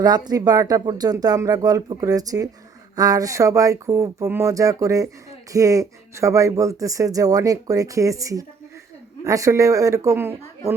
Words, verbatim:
রাত্রি বারোটা পর্যন্ত আমরা গল্প করেছি আর সবাই খুব মজা করে খেয়ে সবাই বলতেছে যে অনেক করে খেয়েছি। আসলে এরকম